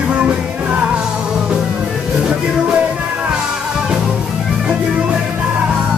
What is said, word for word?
now.